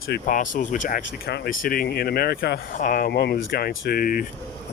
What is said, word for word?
two parcels which are actually currently sitting in America. Um, one was going to